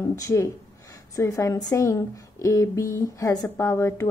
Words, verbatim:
j. So if I'm saying A B has a power to